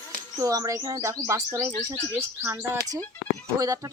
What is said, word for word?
তো আমরা এখানে দেখো বাসতলায় বসে আছি, বেশ ঠান্ডা আছে, ওয়েদারটা